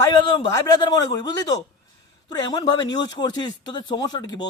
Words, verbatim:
ভাই ব্রাদার ভাই ব্রাদার মনে করি, বুঝলি তো? তোর এমন ভাবে নিউজ করছিস, তোদের সমস্যাটা কি বল?